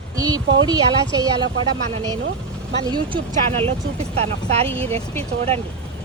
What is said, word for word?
ఈ పొడి ఎలా చేయాలో కూడా మన నేను మన యూట్యూబ్ ఛానల్లో చూపిస్తాను. ఒకసారి ఈ రెసిపీ చూడండి.